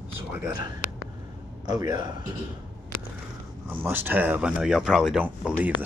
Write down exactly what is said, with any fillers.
So I got, oh yeah, a must have. I know y'all probably don't believe this.